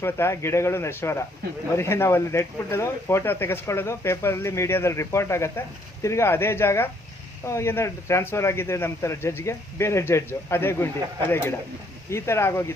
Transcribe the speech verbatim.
ಗೊತ್ತಾ, ಗಿಡಗಳು ನಶ್ವರ. ಬರೀ ನಾವು ಅಲ್ಲಿ ನೆಟ್ಬಿಟ್ಟದು, ಫೋಟೋ ತೆಗೆಸ್ಕೊಳ್ಳೋದು, ಪೇಪರಲ್ಲಿ ಮೀಡಿಯಾದಲ್ಲಿ ರಿಪೋರ್ಟ್ ಆಗುತ್ತೆ, ತಿರ್ಗಾ ಅದೇ ಜಾಗ ಏನಾದ್ರು ಟ್ರಾನ್ಸ್ಫರ್ ಆಗಿದೆ ನಮ್ಮ ಥರ ಜಡ್ಜ್ಗೆ, ಬೇರೆ ಜಡ್ಜು ಅದೇ ಗುಂಡಿ ಅದೇ ಗಿಡ, ಈ ಥರ ಆಗೋಗಿತ್ತು.